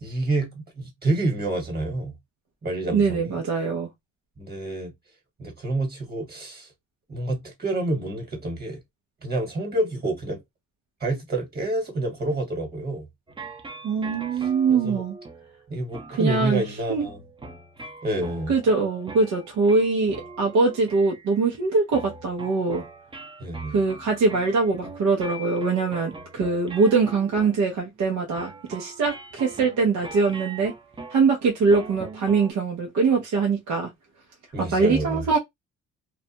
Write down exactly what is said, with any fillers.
이게 되게 유명하잖아요, 네네. 만리장성이. 맞아요. 근데 근데 그런 거 치고 뭔가 특별함을 못 느꼈던 게 그냥 성벽이고 그냥 바위계단을 계속 그냥 걸어가더라고요. 그래서 어. '이게 뭐 큰 그냥 의미가 있나.' 힘 예. 그죠, 그죠. 저희 아버지도 너무 힘들 것 같다고 네. 그 가지 말자고 막 그러더라고요. 왜냐면 그 모든 관광지에 갈 때마다 이제 시작했을 땐 낮이었는데 한 바퀴 둘러보면 밤인 경험을 끊임없이 하니까 아 맞아요. 만리장성